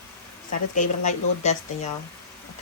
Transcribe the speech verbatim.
So I just gave it a light little dusting, y'all.